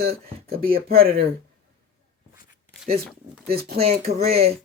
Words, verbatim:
could be a predator. This this planned career